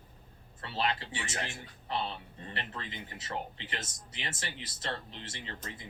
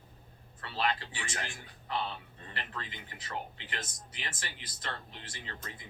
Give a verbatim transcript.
from lack of breathing exactly. um, mm-hmm. and breathing control. Because the instant you start losing your breathing